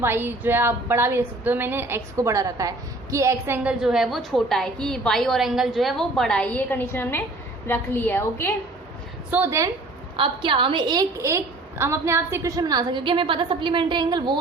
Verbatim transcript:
Y जो है आप बड़ा भी देख सकते हो, मैंने एक्स को बड़ा रखा है कि एक्स एंगल जो है वो छोटा है, कि वाई और एंगल जो है वो बड़ा है, ये कंडीशन हमने रख ली है। ओके, सो देन अब क्या हमें एक एक हम अपने आप से इक्वेशन बना सकते हैं, क्योंकि हमें पता सप्लीमेंट्री एंगल वो